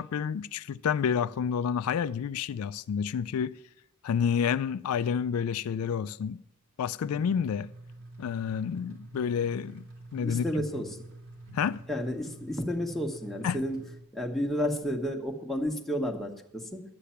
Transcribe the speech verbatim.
benim küçüklükten beri aklımda olan hayal gibi bir şeydi aslında. Çünkü, hani, hem ailemin böyle şeyleri olsun, baskı demeyeyim de, emm, böyle, ne denir? İstemesi olsun. He? Yani is istemesi olsun yani. Senin, yani, bir üniversitede okumanı istiyorlardı açıkçası.